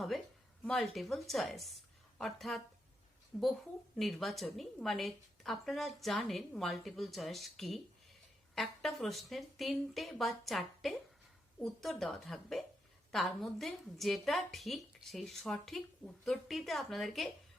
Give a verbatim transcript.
হবে multiple choice অর্থাৎ বহু নির্বাচনী। মানে আপনারা জানেন মাল্টিপল চয়েস কি, একটা প্রশ্নের তিনটে বা চারটে উত্তর দেওয়া থাকবে, তার মধ্যে যেটা ঠিক সেই সঠিক উত্তরটিতে আপনাদেরকে